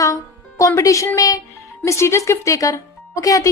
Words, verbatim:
Competition में mysterious gift देकर। वो कहती